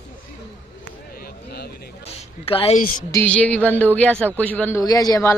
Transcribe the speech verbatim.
Guys DJ भी बंद हो गया, सब कुछ बंद हो गया। जयमाला